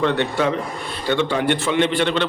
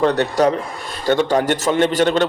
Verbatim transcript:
দেখতে হবে। এটা তো ট্রানজিট ফল নিয়ে বিচার করে